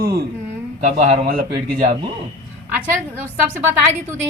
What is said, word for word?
कब हमारा लपेट के जाबू। अच्छा सबसे बता दी तू